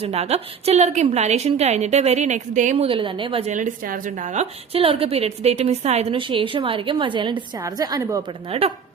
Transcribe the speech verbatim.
ഉണ്ടാകാം. ചിലർക്ക് ഇംപ്ലാന്റേഷൻ കഴിഞ്ഞിട്ട് വെരി നെക്സ്റ്റ് ഡേ മുതൽ തന്നെ വജൈനൽ ഡിസ്ചാർജ് ഉണ്ടാകാം. ചിലർക്ക് പീരിയഡ്സ് ഡേറ്റ് മിസ് ആയതിനു ശേഷമായിരിക്കും വജൈനൽ ഡിസ്ചാർജ് അനുഭവപ്പെടുന്നത് കേട്ടോ.